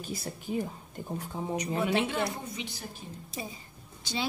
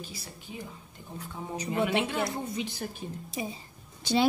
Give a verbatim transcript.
Isso aqui, ó, tem como ficar movendo. Eu nem gravei o vídeo isso aqui, né? É.